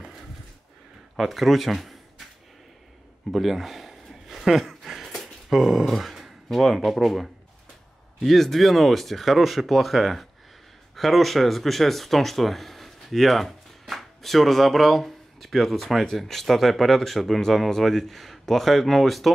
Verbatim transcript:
Открутим. Блин. Ладно, попробуем. Есть две новости, хорошая и плохая. Хорошая заключается в том, что я все разобрал. Теперь тут, смотрите, частота и порядок. Сейчас будем заново заводить. Плохая новость в том,